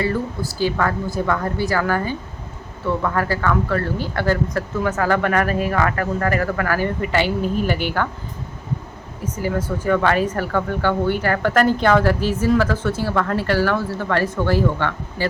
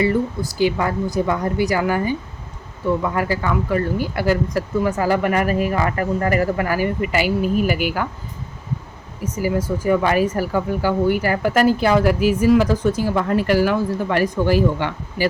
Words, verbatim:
लूँ, उसके बाद मुझे बाहर भी जाना है तो बाहर का काम कर लूँगी। अगर सत्तू मसाला बना रहेगा, आटा गूँधा रहेगा तो बनाने में फिर टाइम नहीं लगेगा, इसलिए मैं सोची। और बारिश हल्का फुल्का हो ही रहा है, पता नहीं क्या हो जाता है जिस दिन मतलब सोचेंगे बाहर निकलना उस दिन तो बारिश होगा ही होगा।